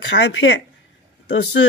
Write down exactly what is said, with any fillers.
开片都是